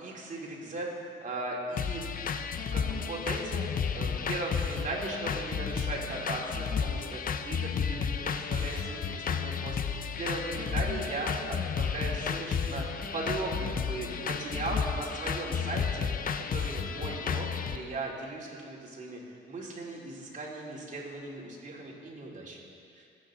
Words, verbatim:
X, Y, Z, э, и под этим первое ожидание, чтобы не нарушать нотацию, потому что это двигатель или первое ожидание я отправляю ссылочку на подробный материал на своем сайте, который мой блог, где я делюсь какими-то своими мыслями, изысканиями, исследованиями, успехами и неудачами.